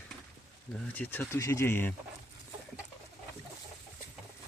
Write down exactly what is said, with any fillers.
Zobaczcie, co tu się dzieje.